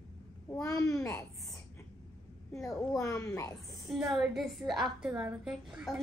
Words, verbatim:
One mess. No, one mess. No, this is octagon, okay? Okay.